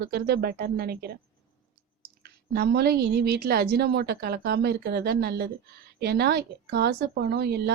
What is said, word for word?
கொடுக்கறது பெட்டர்னு நினைக்கிறேன். நம்மளும் இனி வீட்டில் அஜினமோட்டோ கலக்காமல் இருக்கிறது தான் நல்லது. ஏன்னா காசு பணம் எல்லா